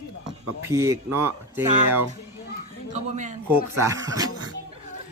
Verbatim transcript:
บักพีกเนาะเจลโคกสา